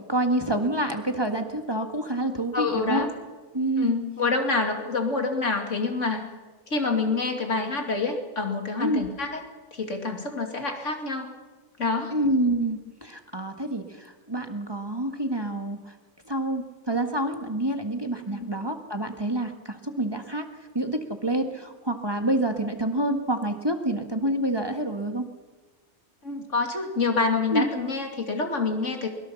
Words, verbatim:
Coi như sống lại một cái thời gian trước đó cũng khá là thú vị, Ừ, đúng đó. không? Ừm. Ừm, mùa đông nào nó cũng giống mùa đông nào, thế nhưng mà khi mà mình nghe cái bài hát đấy ấy, ở một cái hoàn cảnh Ừm. khác ấy, thì cái cảm xúc nó sẽ lại khác nhau. Đó. Ừm. Ờ, thế thì bạn có khi nào sau thời gian sau ấy, bạn nghe lại những cái bản nhạc đó và bạn thấy là cảm xúc mình đã khác, ví dụ tích cực lên, hoặc là bây giờ thì lại thấm hơn, hoặc ngày trước thì lại thấm hơn nhưng bây giờ đã thay đổi rồi không? Ừm, có chứ, nhiều bài mà mình đã Ừm. từng nghe thì cái lúc mà mình nghe cái